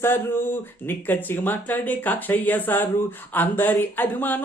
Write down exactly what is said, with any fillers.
sir నిక్కచ్చిగా మాట్లాడే కాక్షయ్య sir అందరి అభిమానం